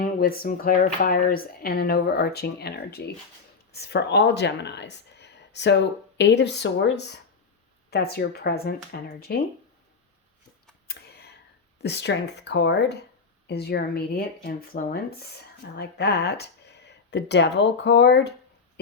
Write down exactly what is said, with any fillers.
with some clarifiers and an overarching energy. It's for all Geminis. So Eight of Swords, that's your present energy. The Strength card is your immediate influence. I like that. The Devil card